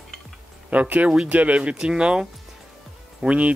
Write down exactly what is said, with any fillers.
Okay, we get everything now. We need